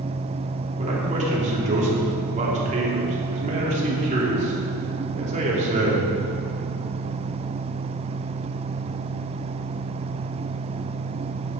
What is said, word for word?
When I questioned Saint Joseph about his papers, his manner seemed curious. As I have said,